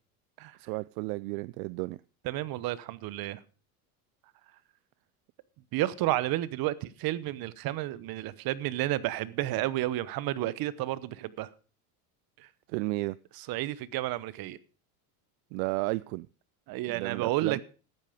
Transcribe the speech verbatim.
صباح الفل يا كبير، انت ايه الدنيا؟ تمام والله الحمد لله. بيخطر على بالي دلوقتي فيلم من الخمس من الافلام من اللي انا بحبها قوي قوي يا محمد، واكيد انت برضه بتحبها. فيلم ايه ده؟ الصعيدي في الجامعه الامريكيه. ده ايكون. يعني ده انا من بقول الافلام. لك